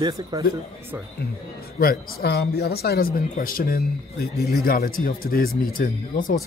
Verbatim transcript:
basic question. The, Sorry. Mm-hmm. Right. Um, the other side has been questioning the, the legality of today's meeting. What's